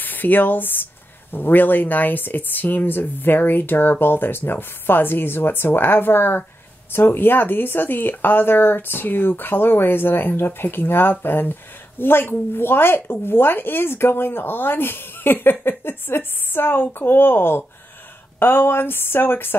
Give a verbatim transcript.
feels really nice. It seems very durable. There's no fuzzies whatsoever. So yeah, these are the other two colorways that I ended up picking up, and like, what, what is going on here? This is so cool. Oh, I'm so excited.